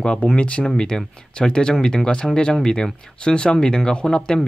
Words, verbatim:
못 미치는 믿음, 절대적 믿음과 상대적 믿음, 순수한 믿음과 혼합된